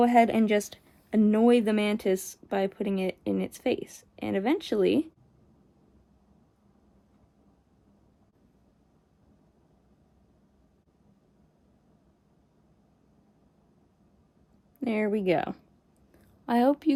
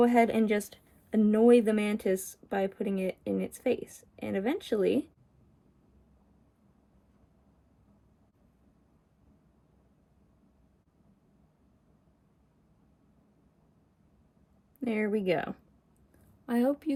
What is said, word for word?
go ahead and just annoy the mantis by putting it in its face. And eventually, there we go. I hope you